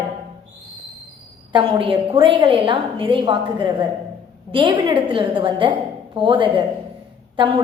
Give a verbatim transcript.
தம்முடைய குறைகளை எல்லாம் நிறைவாக்குகிறவர், தேவனிடத்திலிருந்து வந்த போதகர், தம்முடைய